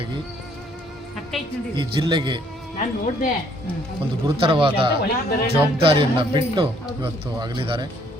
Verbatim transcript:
ಈ ಜಿಲ್ಲೆಗೆ ಒಂದು ಗುರುತರವಾದ ಜವಾಬ್ದಾರಿಯನ್ನು ಬಿಟ್ಟು ಇವತ್ತು ಅಗಲಿದ್ದಾರೆ.